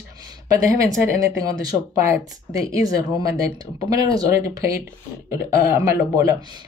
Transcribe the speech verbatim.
but they haven't said anything on the show. But there is a rumor that Mpumelelo has already paid uh, Malobola